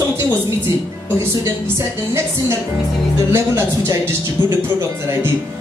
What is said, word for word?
something was meeting. Okay, so then he said the next thing that was meeting is the level at which I distribute the products that I did.